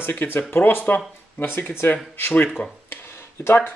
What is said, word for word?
наскільки це просто, наскільки це швидко. І так,